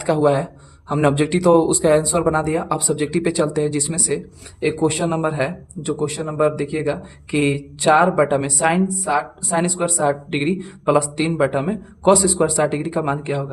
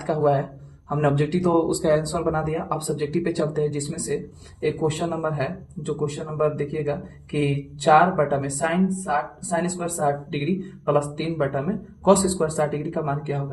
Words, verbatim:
का हुआ है, हमने ऑब्जेक्टिव तो उसका आंसर बना दिया। अब सब्जेक्टिव पे चलते हैं, जिसमें से एक क्वेश्चन नंबर है, जो क्वेश्चन नंबर देखिएगा कि चार बटा में साइन साठ साइन स्क्वायर साठ डिग्री प्लस तीन बटा में कॉस स्क्वायर साठ डिग्री का मान क्या होगा।